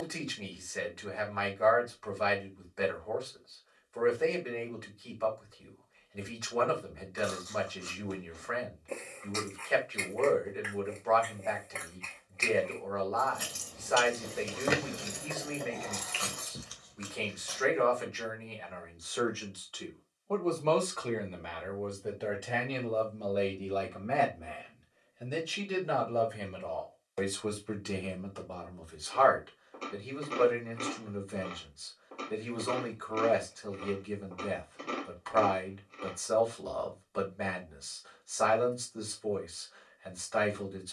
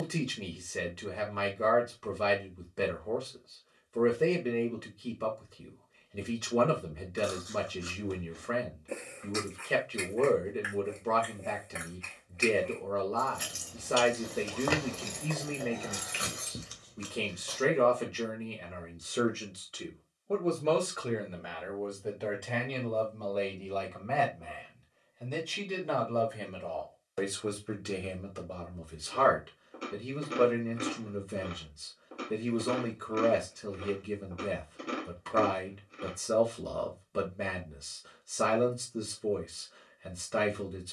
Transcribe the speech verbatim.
Teach me, he said, to have my guards provided with better horses, for if they had been able to keep up with you, and if each one of them had done as much as you and your friend, you would have kept your word and would have brought him back to me, dead or alive. Besides, if they do, we can easily make an excuse. We came straight off a journey and are insurgents too. What was most clear in the matter was that D'Artagnan loved Milady like a madman, and that she did not love him at all. His voice whispered to him at the bottom of his heart that he was but an instrument of vengeance, that he was only caressed till he had given death. But pride, but self-love, but madness silenced this voice and stifled its